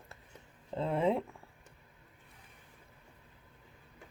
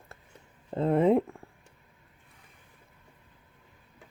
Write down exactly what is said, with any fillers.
All right.